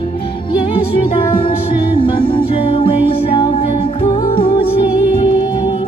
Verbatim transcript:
也许当时忙着微笑和哭泣。